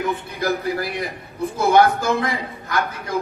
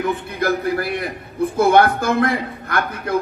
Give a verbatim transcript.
उसकी गलती नहीं है, उसको वास्तव में हाथी के